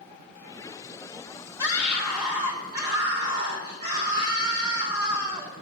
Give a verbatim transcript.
(no speech)